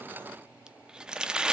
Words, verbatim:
(no speech)